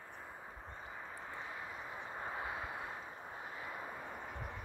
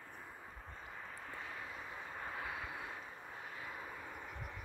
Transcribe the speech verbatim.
(no speech)